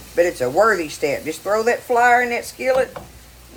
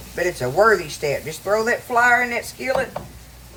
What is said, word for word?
but it's a worthy step. Just throw that flour in that skillet,